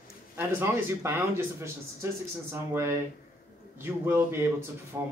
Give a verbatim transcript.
And as long as you bound your sufficient statistics in some way, you will be able to perform